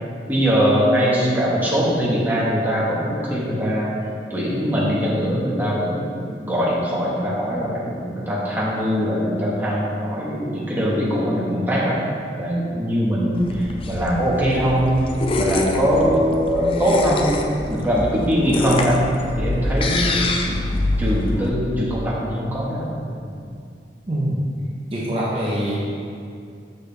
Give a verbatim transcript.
Bây giờ ngay cả một số công ty Việt Nam người ta vẫn khi người ta tuyển mình đi chăng nữa, người ta vẫn gọi điện thoại người ta hỏi là bạn, người ta tham mưu lại, người ta tham hỏi những cái đơn vị của mình công tác á, là như mình mình làm có ok không, mình làm có tốt không, mình làm có chuyên nghiệp không ta. Thì em thấy trường tư trường công lập thì không có. Ừ. Trường công lập thì